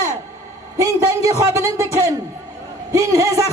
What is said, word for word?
Hin dengi khoblin diken. Hin heza